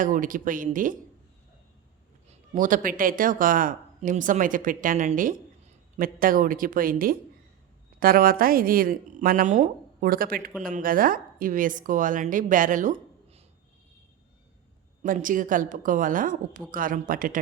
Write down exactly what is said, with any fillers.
ఉడికిపోయింది. మూత పెట్టి అయితే ఒక నిమిషం అయితే పెట్టానండి. మెత్తగా ఉడికిపోయింది. తర్వాత ఇది మనము ఉడకపెట్టుకున్నాం కదా, ఇవి వేసుకోవాలండి. బేరలు మంచిగా కలుపుకోవాలా, ఉప్పు కారం పట్టేటట్టు.